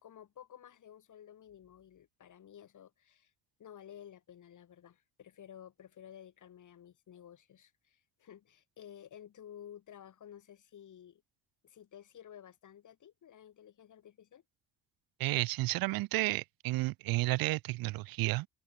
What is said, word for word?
como poco más de un sueldo mínimo y para mí eso no vale la pena, la verdad. Prefiero, prefiero dedicarme a mis negocios. Eh, en tu trabajo no sé si, si te sirve bastante a ti la inteligencia artificial. Eh, sinceramente, en, en el área de tecnología.